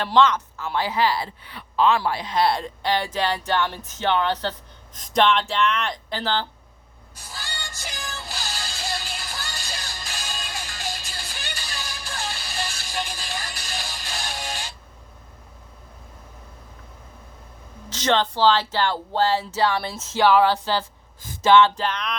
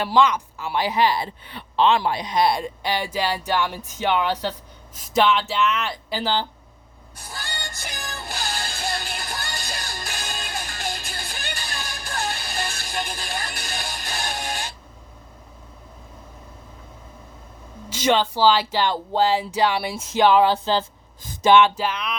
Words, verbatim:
a mop on my head, on my head, and then Diamond Tiara says, "Stop that," and the just like that when Diamond Tiara says, "Stop that."